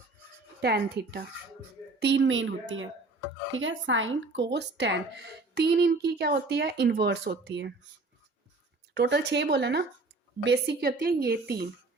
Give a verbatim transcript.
Tan theta, तीन main होती है, ठीक है, साइन कोस टैन, तीन इनकी क्या होती है, इन्वर्स होती है। टोटल छः बोला ना, बेसिक की होती है ये तीन,